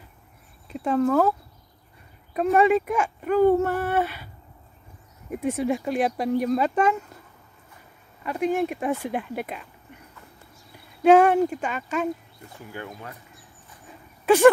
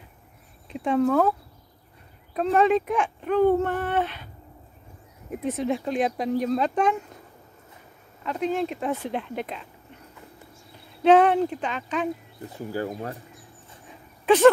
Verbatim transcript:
Kita mau kembali ke rumah. Itu sudah kelihatan jembatan, artinya kita sudah dekat. Dan kita akan ke Sungai Umar.